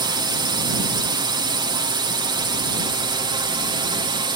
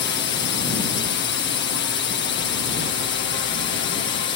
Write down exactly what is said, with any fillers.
(no speech)